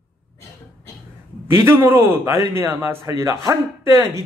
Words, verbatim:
믿음으로 말미암아 살리라. 한때